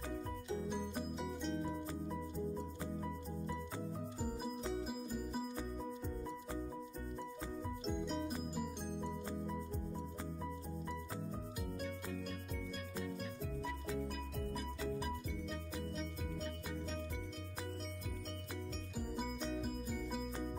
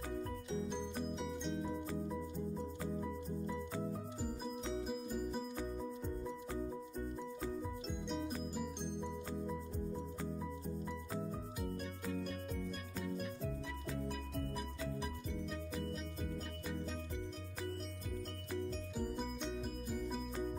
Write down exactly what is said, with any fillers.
(no speech)